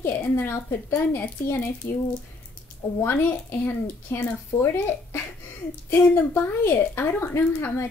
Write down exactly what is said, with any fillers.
it, and then I'll put it on Etsy. And if you want it and can afford it, then buy it. I don't know how much